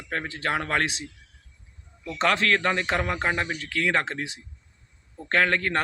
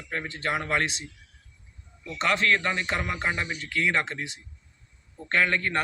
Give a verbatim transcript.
ਰੁਪਏ ਵਿੱਚ ਜਾਣ ਵਾਲੀ ਸੀ। ਉਹ ਕਾਫੀ ਇੱਦਾਂ ਦੇ ਕਰਮਾਂ ਕਾਂਡਾਂ ਵਿੱਚ ਯਕੀਨ ਰੱਖਦੀ ਸੀ। ਉਹ ਕਹਿਣ ਲੱਗੀ ਨਾ